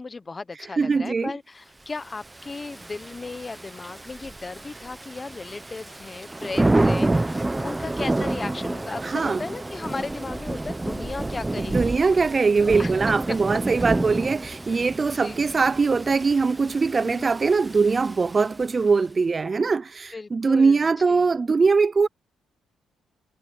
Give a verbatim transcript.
मुझे बहुत अच्छा लग रहा है, जी। पर क्या आपके दिल में या दिमाग में ये डर भी था कि यार रिलेटिव्स हैं, फ्रेंड्स हैं, तो उनका कैसा रिएक्शन होगा? अक्सर हाँ। होता है ना कि हमारे दिमाग में होता है दुनिया क्या कहेगी? दुनिया क्या कहेगी? बिल्कुल, आपने बहुत सही बात बोली है। ये तो जी, सबके साथ ही होता है कि हम कुछ भी करने चाहते हैं ना, दुनिया बहुत कुछ बोलती है, है ना? बिल्कुल, दुनिया तो जी। दुनिया में कौन